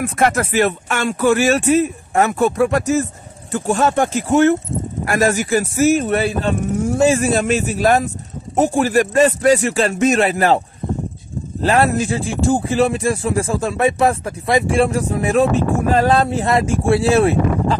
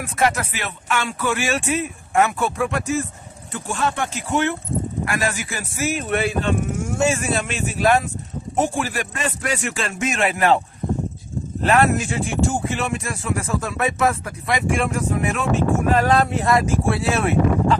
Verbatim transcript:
Courtesy of Amco Realty, Amco Properties, tuko hapa Kikuyu, and as you can see, we're in amazing, amazing lands. Huku is the best place you can be right now. Land is twenty-two kilometers from the Southern Bypass, thirty-five kilometers from Nairobi, kuna lami hadi kwenyewe.